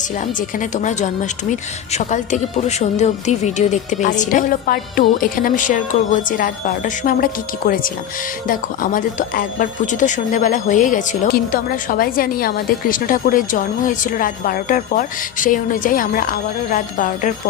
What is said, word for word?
ছিলাম, যেখানে তোমরা জন্মাষ্টমীর সকাল থেকে পুরো সন্ধ্যে অবধি ভিডিও দেখতে পেয়েছিলে। এটা হলো পার্ট টু। এখানে আমি শেয়ার করবো যে রাত বারোটার সময় আমরা কি কি করেছিলাম। দেখো, আমাদের তো একবার পুজো তো সন্ধ্যেবেলা হয়ে গেছিলো, কিন্তু আমরা সবাই জানি আমাদের কৃষ্ণ ঠাকুরের জন্ম হয়েছিল রাত বারোটার পর। সেই অনুযায়ী আমরা আবারও রাত বারোটার পর